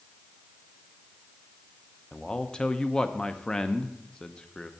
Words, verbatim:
"Well, I'll tell you what, my friend," said Scrooge.